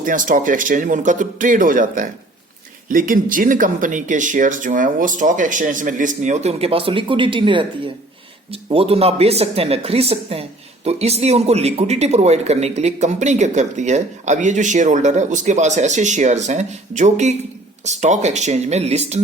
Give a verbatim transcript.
हैं stock exchange में, उनका तो ट्रेड हो जाता है, लेकिन जिन कंपनी के शेयर्स जो हैं वो स्टॉक एक्सचेंज में लिस्ट नहीं होते, उनके पास तो लिक्विडिटी नहीं रहती है, वो तो ना बेच सकते हैं ना खरीद सकते हैं। तो इसलिए उनको लिक्विडिटी प्रोवाइड करने के लिए कंपनी क्या करती है, अब ये जो शेयर होल्डर है उसके पास ऐसे शेयर्स हैं जो कि स्टॉक एक्सचेंज में लिस्ट